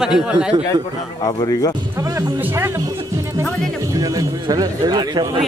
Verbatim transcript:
अब